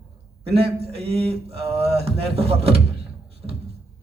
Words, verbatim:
പിന്നെ ഈ നേരത്തെ പറഞ്ഞ